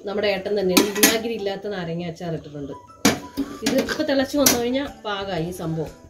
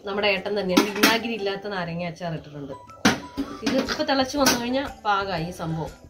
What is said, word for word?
നമ്മുടെ ഏട്ടൻ തന്നെയാണ് വിനാഗിരി ഇല്ലാത്ത നാരങ്ങ അച്ചാർ ഇട്ടിട്ടുണ്ട്. ഇത് ഇപ്പൊ തിളച്ച് വന്നു കഴിഞ്ഞാൽ പാകമായി ഈ സംഭവം.